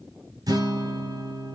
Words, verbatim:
(no speech)